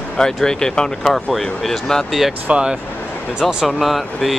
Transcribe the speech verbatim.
Alright Drake, I found a car for you. It is not the X five. It's also not the